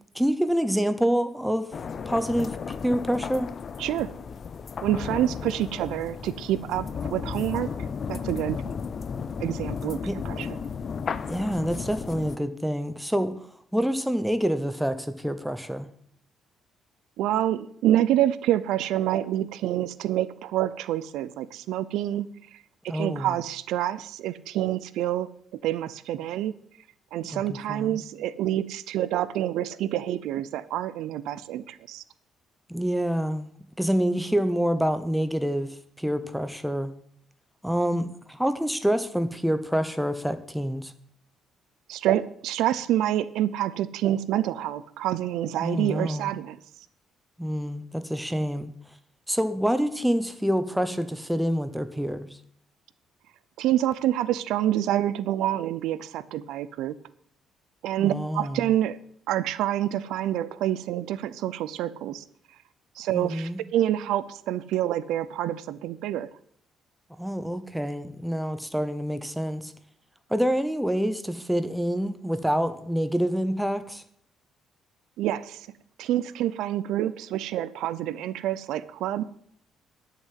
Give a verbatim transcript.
Can you give an example of positive peer pressure? Sure. When friends push each other to keep up with homework, that's a good example of peer pressure. Yeah, that's definitely a good thing. So, what are some negative effects of peer pressure? While negative peer pressure might lead teens to make poor choices like smoking, it can Oh, cause stress if teens feel that they must fit in, and okay. sometimes it leads to adopting risky behaviors that aren't in their best interest. Yeah, because I mean, you hear more about negative peer pressure. Um, how can stress from peer pressure affect teens? Stre- stress might impact a teen's mental health, causing Oh anxiety or no. sadness. Hmm, that's a shame. So, why do teens feel pressure to fit in with their peers? Teens often have a strong desire to belong and be accepted by a group, and they Oh, often are trying to find their place in different social circles. So mm-hmm. fitting in helps them feel like they are part of something bigger. Oh, okay. Now it's starting to make sense. Are there any ways to fit in without negative impacts? Yes, teens can find groups with shared positive interests like club